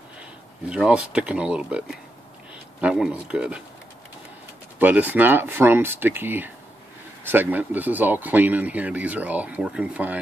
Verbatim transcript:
These are all sticking a little bit. That one was good. But it's not from sticky segment. This is all clean in here. These are all working fine.